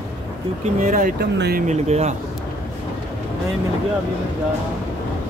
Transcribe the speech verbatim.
क्योंकि मेरा आइटम नहीं मिल गया नहीं मिल गया अभी मैं जा रहा हूँ।